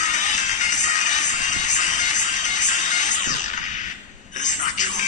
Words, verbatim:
That's not true.